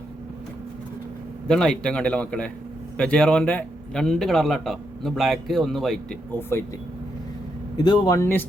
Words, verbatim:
ഇതാണ് ഐറ്റം കണ്ടില്ല മക്കളെ. പെജേറോൻ്റെ രണ്ട് കളറിലാട്ടോ, ഒന്ന് ബ്ലാക്ക് ഒന്ന് വൈറ്റ്, ഓഫ് വൈറ്റ്. ഇത് വൺ ഇസ്